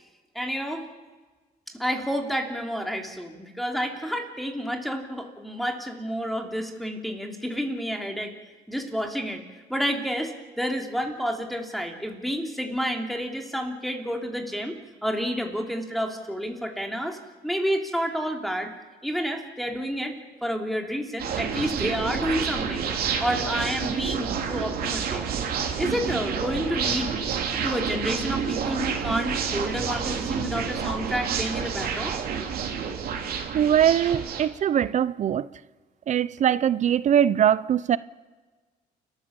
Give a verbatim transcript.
And you know, I hope that memo arrives soon because I can't take much of much more of this squinting. It's giving me a headache just watching it. But I guess there is one positive side. If being Sigma encourages some kid go to the gym or read a book instead of scrolling for ten hours, maybe it's not all bad. Even if they are doing it for a weird reason, at least they are doing something. Or I am being too optimistic. Is it uh, going to lead to a generation of people who can't hold a conversation without a soundtrack playing in the background? Well, it's a bit of both. It's like a gateway drug to self